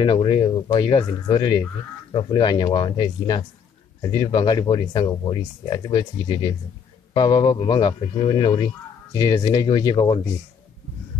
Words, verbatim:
na kure kwa ikazi ndizorelezi bafunika anyakwa ntezinaso azili pangali polisi anga polisi azibwe chitetezo baba baba banga afashwe na kuri chitetezo ine chochepa kwambiri